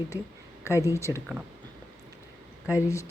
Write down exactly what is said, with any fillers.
കരിയിച്ചെടുക്കണം. കരിച്ച്